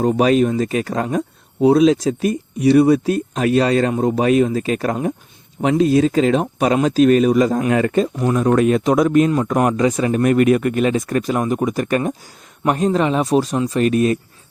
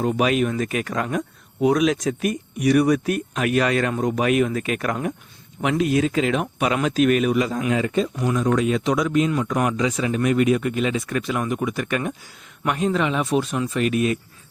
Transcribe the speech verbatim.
ரூபாய் வந்து கேட்குறாங்க. ஒரு லட்சத்தி இருபத்தி ஐயாயிரம் ரூபாய் வந்து கேட்குறாங்க. வண்டி இருக்கிற இடம் பரமத்தி வேலூரில் தாங்க இருக்குது. ஓனருடைய தொடர்பு எண் மற்றும் அட்ரஸ் ரெண்டுமே வீடியோக்கு கீழே டிஸ்கிரிப்ஷனில் வந்து கொடுத்துருக்கேங்க. மஹிந்திராவில் ஃபோர் செவன் ஃபைவ் டிஏ